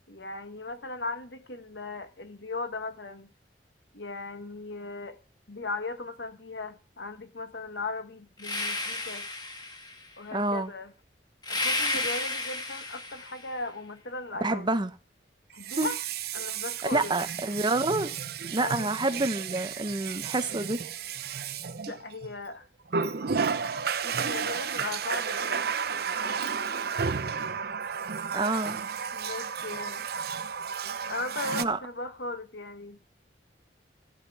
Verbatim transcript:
يعني مثلا عندك ال- الرياضة مثلا، يعني بيعيطوا مثلا فيها. عندك مثلا العربي بالمزيكا اه، وهكذا. تحسي ان الرياضة دي جدا اكتر حاجة ممثلة للألعاب. بحبها. تحبيها؟ انا مبحبهاش خالص. لا الرياضة، لا هحب ال- الحصة دي. لا هي بصي هي الرياضة بتبقى صعبة شوية اه. بس يعني انا مثلا ما كنتش لا بحبها خالص يعني.